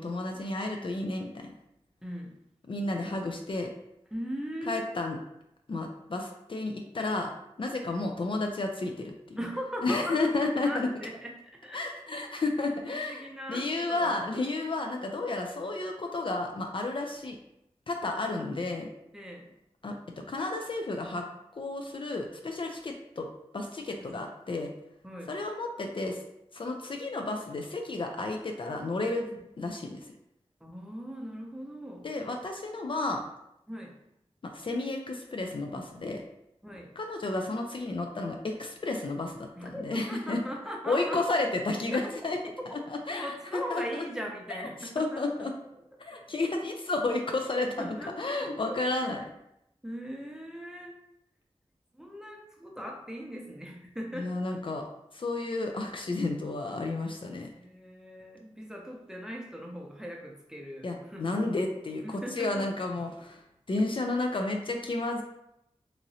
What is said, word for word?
友達に会えるといいねみたいな、うん、みんなでハグして帰ったん、まあ、バス停に行ったらなぜかもう友達はついてるっていう理由は理由はなんかどうやらそういうことが、まあ、あるらしい多々あるんで、ええあえっと、カナダ政府が発行するスペシャルチケットバスチケットがあって、はい、それを持っててその次のバスで席が空いてたら乗れるらしいんですよ。ああ、なるほど。で私のは、はいまあ、セミエクスプレスのバスで、はい、彼女がその次に乗ったのがエクスプレスのバスだったんで追い越されてた気がされたそっちの方がいいじゃんみたいなそう気がいつ追い越されたのかわからない。へえー、そんなことあっていいんですねいやなんかそういうアクシデントはありましたね。へえー、ビザ取ってない人の方が早くつける。いやなんでっていうこっちはなんかもう電車の中めっちゃ気まず